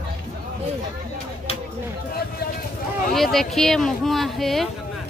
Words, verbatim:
ये देखिए महुआ है।